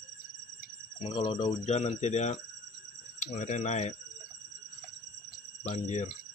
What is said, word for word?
Cuma kalau udah hujan nanti dia airnya naik, banjir.